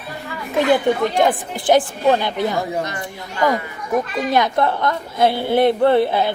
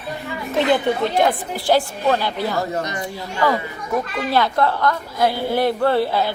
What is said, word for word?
cái giờ tụi tụi cho sẽ sponsor bây giờ oh cũng cũng nhà có level